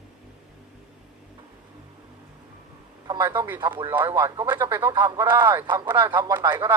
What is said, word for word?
ทำไมต้องมีทำบุญร้อยวันก็ไม่จำเป็นต้องทำก็ได้ทำก็ได้ทำวันไหนก็ได้